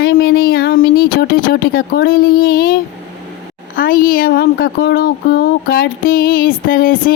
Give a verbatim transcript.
मैंने यहाँ मिनी छोटे छोटे पकौड़े लिए हैं। आइए अब हम पकौड़ों को काटते हैं इस तरह से।